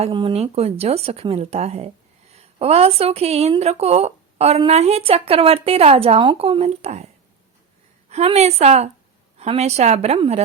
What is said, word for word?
मुनि को जो सुख मिलता है वह सुख इंद्र को और न ही चक्रवर्ती राजाओं को मिलता है। हमेशा हमेशा ब्रह्म